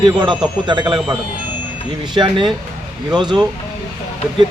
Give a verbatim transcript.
ఇది కూడా తప్పు తడకలగబడదు. ఈ విషయాన్ని ఈరోజు దుర్గి